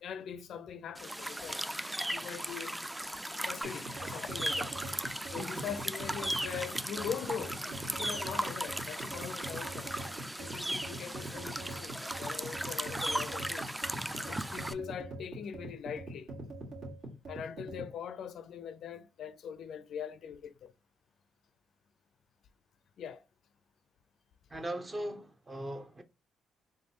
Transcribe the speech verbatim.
And if something happens, as I said, you might be in custody or something like that. So these are scenarios where you don't know. People are not aware. That is always the outcome. If people get this very sensitive, there are also there is a lot of things. People are taking it very lightly. And until they're caught or something like that, that's only when reality will hit them. Yeah. And also, uh,